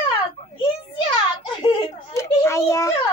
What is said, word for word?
Ayah.